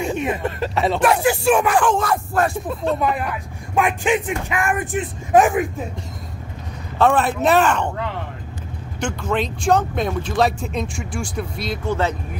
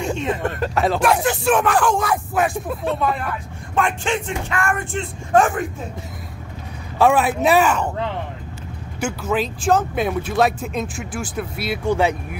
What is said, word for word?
here. I don't I just saw my whole life flash before my eyes. My kids and carriages, everything. All right, now, the Great Junkman. Would you like to introduce the vehicle that you